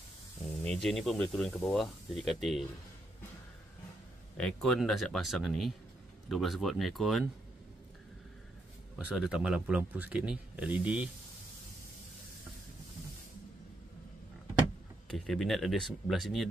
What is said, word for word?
hmm, meja ni pun boleh turun ke bawah jadi katil. Aircon dah siap pasang ni, dua belas volt punya aircon. Lepas tu ada tambah lampu-lampu sikit ni, L E D. Okay, kabinet ada sebelah sini